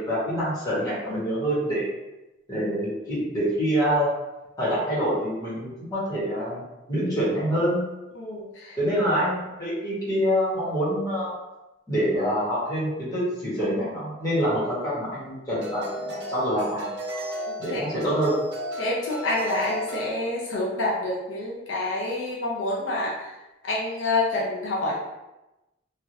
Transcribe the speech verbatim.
và kỹ năng sợ nhạy của mình nhiều hơn để để khi để khi, a, thời đại thay đổi thì mình cũng có thể, à, biến chuyển nhanh hơn. Ừm, Thế nên là rồi. anh thấy khi khi, a, mong muốn, ơ, để, à, học thêm kiến thức chỉnh sửa hình ảnh nó nên là một thói quen mà anh cần phải, à, trau dồi hàng ngày để Thế phát triển tốt hơn. thế chúc anh là anh sẽ sớm đạt được những cái mong muốn mà anh, ơ, cần học hỏi.